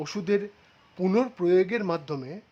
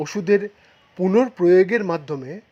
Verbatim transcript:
ওষুধের পুনঃপ্রয়োগের মাধ্যমে